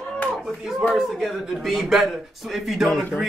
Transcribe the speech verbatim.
Put these words together to be better. So if you don't agree.